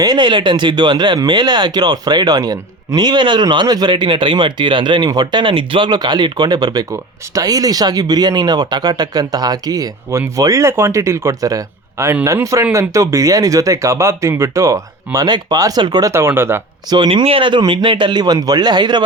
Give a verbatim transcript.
Main ಹೈಲೈಟೆನ್ಸ್ ಇದ್ದು ಅಂದರೆ ಮೇಲೆ ಹಾಕಿರೋ ಫ್ರೈಡ್ ಆನಿಯನ್. ನೀವೇನಾದರೂ ನಾನ್ ವೆಜ್ ವೆರೈಟಿನ ಟ್ರೈ ಮಾಡ್ತೀರಾ ಅಂದರೆ ನಿಮ್ಮ ಹೊಟ್ಟೆನ ನಿಜವಾಗ್ಲೂ ಖಾಲಿ ಇಟ್ಕೊಂಡೇ ಬರಬೇಕು. ಸ್ಟೈಲಿಶ್ ಆಗಿ ಬಿರಿಯಾನಿನ ಟಕ ಟಕ್ ಅಂತ ಹಾಕಿ ಒಂದು ಒಳ್ಳೆ ಕ್ವಾಂಟಿಟಿಲಿ ಕೊಡ್ತಾರೆ. ಆ್ಯಂಡ್ ನನ್ನ ಫ್ರೆಂಡ್ಗಂತೂ ಬಿರಿಯಾನಿ ಜೊತೆ ಕಬಾಬ್ ತಿಂದ್ಬಿಟ್ಟು ಮನೆಗೆ ಪಾರ್ಸಲ್ ಕೂಡ ತಗೊಂಡೋದ. ಸೊ ನಿಮ್ಗೆ ಏನಾದರೂ ಮಿಡ್ ನೈಟಲ್ಲಿ ಒಂದು ಒಳ್ಳೆ ಹೈದರಾಬಾದ್